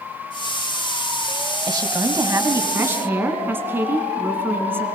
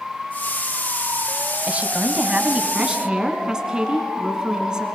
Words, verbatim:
Is she going to have any fresh hair? asked Katie, willfully Missus